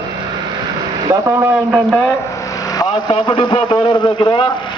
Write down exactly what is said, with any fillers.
గతంలో ఏంటంటే ఆ చౌక డిపో టోలర్ దగ్గర